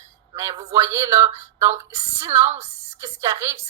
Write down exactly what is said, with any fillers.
Mais vous voyez, là, donc sinon, ce qui arrive, c'est